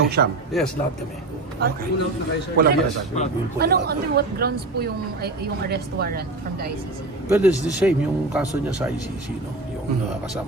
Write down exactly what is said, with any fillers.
Siyam. Yes, lahat kami. Okay. Wala ba yes. Anong under what grounds po yung yung arrest warrant from the I C C? Well, it's the same yung kaso niya sa I C C, no? Yung mm-hmm. uh, kasama